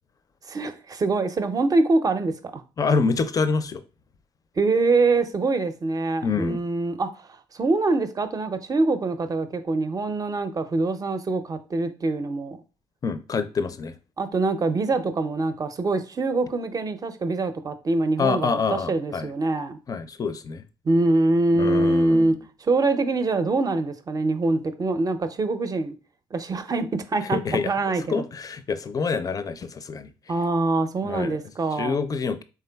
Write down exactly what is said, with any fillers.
すすごい。それほんとに効果あるんですか？あ、ある、めちゃくちゃありますよ。へえ、すごいですね。うーうん。ん、あ、そうなんですか。あとなんか中国の方が結構日本のなんか不動産をすごく買ってるっていうのもうん、買ってますね。あとなんかビザとかもなんかすごい中国向けに確かビザとかって今日ああ、本が出してるんでああ、はい。すよね。はい、そうですね。ううーん。ーん、将来的にじゃあどうなるんですかね、日本って。もうなんか中国人が支配みたいな、いやいや、わからないけど。そこいや、そこまではならないでしょ、さすがに。ああ、そうなはい。んです中か。国人を